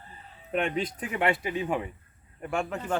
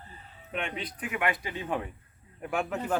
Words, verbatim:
প্রায় বিশ থেকে বাইশটা ডিম হবে, বাদ বাকি